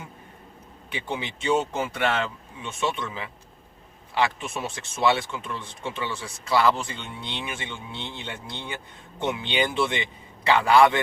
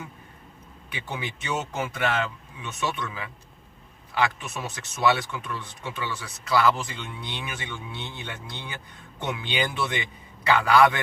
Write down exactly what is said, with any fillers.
que cometió contra nosotros, ¿no? Actos homosexuales contra los, contra los esclavos y los niños y, los ni- y las niñas, comiendo de cadáveres.